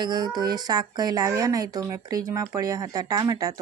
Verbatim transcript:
गયું तो ये શાક કઈ લાવ્યા નહીં તો મેં ફ્રીજમાં પડ્યા હતા ટામેટા